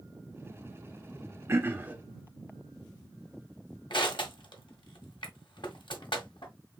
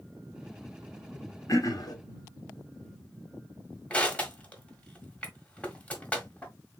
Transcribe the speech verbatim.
(no speech)